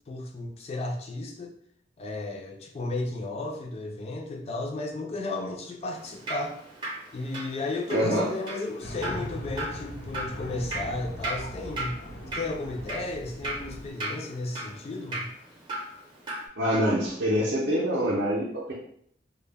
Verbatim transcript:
por ser artista, é, tipo making off do evento e tal, mas nunca realmente de participar. E aí eu tô pensando, uhum. mas eu não sei muito bem tipo, por onde começar e tal. Você tem, tem alguma ideia? Você tem alguma experiência nesse sentido? Ah, não, de experiência tem não, é mais de papel.